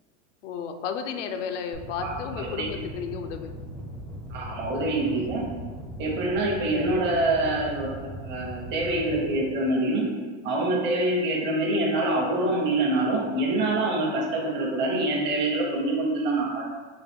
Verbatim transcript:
ஓ! பகுதி நேர வேலைய பார்த்து உங்க குடும்பத்துக்கு நீங்க உதவு ஆமா. உதவின்றீங்க. எப்படின்னா, இப்ப என்னோட அ தேவைகளுக்கு ஏற்ற மாரியும், அவங்க தேவைக்கு ஏற்ற மாரி என்னால அவ்வளவும் முடியலனாலும், என்னால அவங்க கஷ்டப்பட்டுறக்கூடாது. என் தேவைகள கொஞ்சம் கொஞ்சம் தான் நான் பார்ப்பேன்.